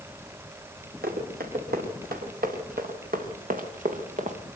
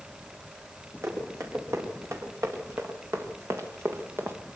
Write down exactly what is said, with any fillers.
(no speech)